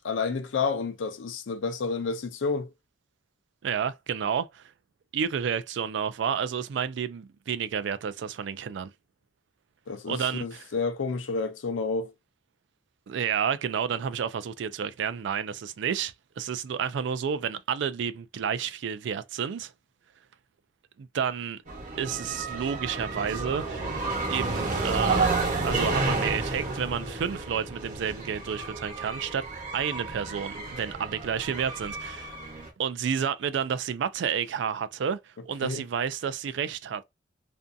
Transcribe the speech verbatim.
alleine klar und das ist eine bessere Investition. Ja, genau. Ihre Reaktion darauf war, also ist mein Leben weniger wert als das von den Kindern. Das Und ist dann, eine sehr komische Reaktion darauf. ja, genau, dann habe ich auch versucht, ihr zu erklären, nein, das ist nicht. Es ist nur einfach nur so, wenn alle Leben gleich viel wert sind, dann ist es logischerweise eben, äh, also hat man mehr Effekt, wenn man fünf Leute mit demselben Geld durchfüttern kann, statt eine Person, wenn alle gleich viel wert sind. Und sie sagt mir dann, dass sie Mathe-L K hatte und dass Okay. sie weiß, dass sie recht hat.